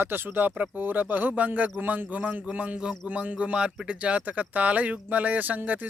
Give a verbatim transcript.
సుధా ప్రపూర బహుభంగ గుమంగుమంగుమంగు గుమంగు మార్పిటి జాతక తాళ యుగ్మలయ సంగతి